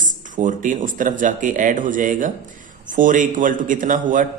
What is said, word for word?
Fourteen उस तरफ जाके ऐड हो जाएगा। फोर इक्वल टू कितना हुआ